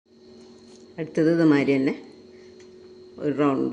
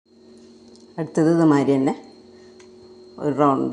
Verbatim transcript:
അടുത്തത് ഇതുമാതിരി തന്നെ ഒരു റൗണ്ട്